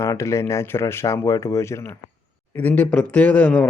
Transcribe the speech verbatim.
നാട്ടിലെ natural shampoo ആയിട്ട് ഉപയോഗിച്ചിരുന്നത്. ഇതിൻ്റെ പ്രത്യേകത എന്ന്